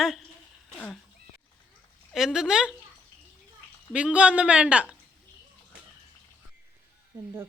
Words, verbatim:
എന്തെന്ന് ബിങ്കോ ഒന്നും വേണ്ട. എന്താ